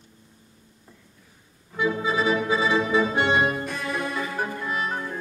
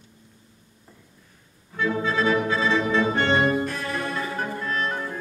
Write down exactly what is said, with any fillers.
(no speech)